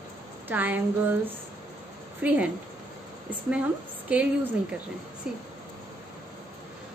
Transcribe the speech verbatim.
Triangles, free hand, इसमें हम scale use नहीं कर रहे हैं। सी